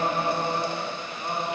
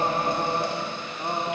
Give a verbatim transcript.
(no speech)